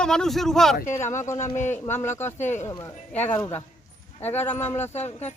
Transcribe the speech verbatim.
মানুষের উপর আমার নামে মামলা করছে এগারোটা এগারোটা মামলা